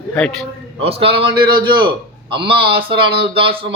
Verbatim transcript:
నమస్కారం అండి. ఈరోజు అమ్మ ఆసరా వృద్ధాశ్రమ